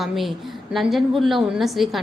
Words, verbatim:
స్వామి నంజన్గూడ్లో ఉన్న శ్రీ